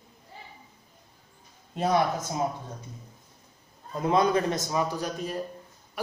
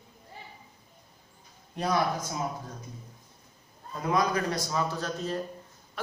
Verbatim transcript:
यहाँ आकर समाप्त हो जाती है, हनुमानगढ़ में समाप्त हो जाती है।